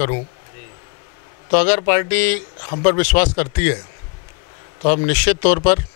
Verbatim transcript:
करूं तो अगर पार्टी हम पर विश्वास करती है तो हम निश्चित तौर पर